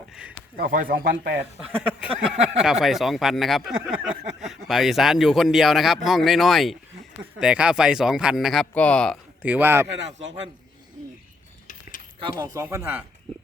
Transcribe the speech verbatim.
ค่าไฟสองพันแปดค่าไฟสองพันนะครับบ่าวอีสานอยู่คนเดียวนะครับห้องน้อยๆแต่ค่าไฟสองพันนะครับก็ถือว่าขนาดสองพันค่าห้องสองพันห้า